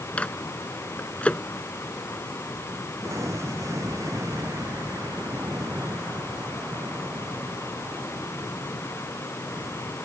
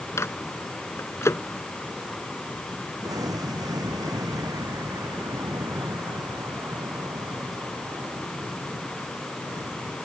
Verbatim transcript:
(no speech)